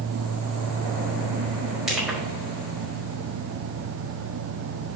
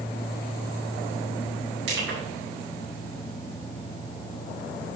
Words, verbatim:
(no speech)